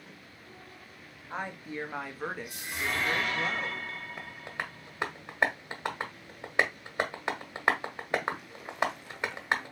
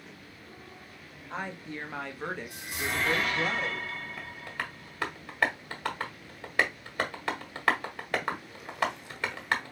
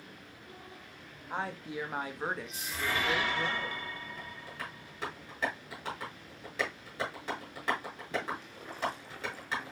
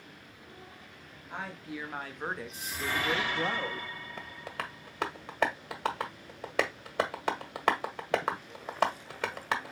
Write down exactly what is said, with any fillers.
I fear my verdict is a great blow.